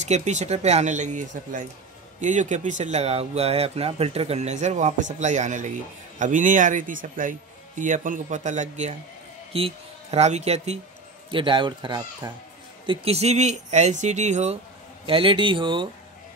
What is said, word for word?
Capacitor पे आने लगी है सप्लाई। ये जो कैपेसिटर लगा हुआ है अपना फिल्टर कंडेंसर, वहाँ पे सप्लाई आने लगी। अभी नहीं आ रही थी सप्लाई, तो ये अपन को पता लग गया कि खराबी क्या थी, ये डायोड ख़राब था। तो किसी भी एलसीडी हो, एलईडी हो,